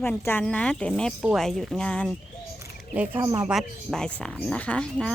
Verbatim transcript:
วันจันทร์นะแต่แม่ป่วยหยุดงานเลยเข้ามาวัดบ่ายสามนะคะนะ